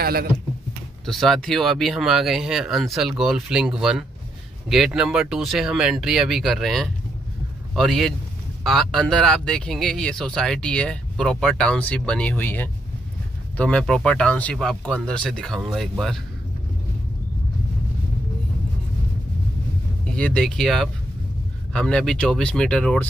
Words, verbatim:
अलग अलग। तो साथियों अभी हम आ गए हैं Ansal golf link one, gate number two से हम एंट्री अभी कर रहे हैं। और ये आ, अंदर आप देखेंगे ये सोसाइटी है, प्रॉपर टाउनशिप बनी हुई है। तो मैं प्रॉपर टाउनशिप आपको अंदर से दिखाऊंगा एक बार। ये देखिए आप, हमने अभी चौबीस मीटर रोड